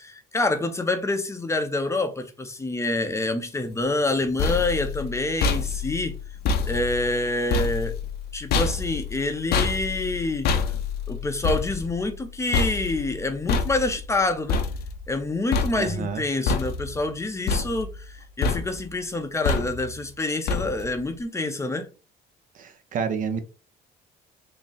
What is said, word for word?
Cara, quando você vai para esses lugares da Europa, tipo assim, é, é Amsterdã, Alemanha também em si, é, tipo assim, ele. O pessoal diz muito que é muito mais agitado, né? É muito mais Aham. intenso, né? O pessoal diz isso e eu fico assim pensando, cara, deve ser uma experiência é muito intensa, né? Cara, em